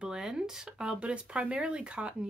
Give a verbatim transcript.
blend, uh, but it's primarily cotton